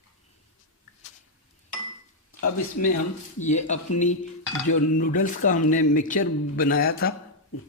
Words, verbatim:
अब इसमें हम ये अपनी जो नूडल्स का हमने मिक्सचर बनाया था